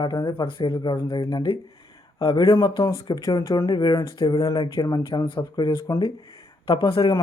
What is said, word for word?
Plot అనేది for సేల్కి రావడం జరిగిందండి. వీడియో మొత్తం స్కిప్ చేయడం చూడండి. వీడియో నచ్చితే వీడియో లైక్ చేయండి, మన ఛానల్ సబ్స్క్రైబ్ చేసుకోండి. తప్పనిసరిగా